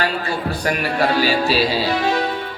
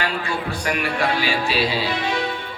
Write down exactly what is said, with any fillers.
को प्रसन्न कर लेते हैं।